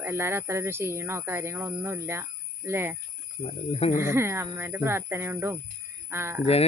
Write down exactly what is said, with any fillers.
എല്ലാവരും അത്ര ഒരു ക്ഷീണോ കാര്യങ്ങളോ ഒന്നുമില്ല അല്ലേ? അമ്മേൻ്റെ പ്രാർത്ഥന കൊണ്ടും